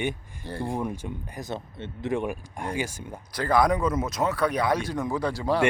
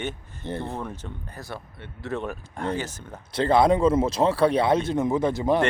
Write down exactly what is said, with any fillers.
예, 그 부분을 좀 해서 노력을 예, 하겠습니다. 제가 아는 거는 뭐 정확하게 알지는 예. 못하지만 네.